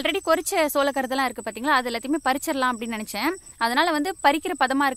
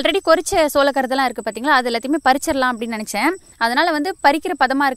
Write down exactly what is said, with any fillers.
Already கொறிச்ச சோளக்கருதெல்லாம் இருக்குது பார்த்தீங்களா, அது எல்லாத்தையுமே பறிச்சிடலாம் அப்படின்னு நினச்சேன். அதனால் வந்து பறிக்கிற பதமாக